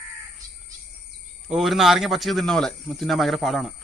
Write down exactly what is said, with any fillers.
ഓ ഒരു നാരങ്ങ പച്ച തിന്ന പോലെ തിന്നാൻ ഭയങ്കര പാടാണ്.